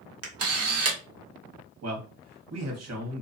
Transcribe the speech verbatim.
Well, we have shown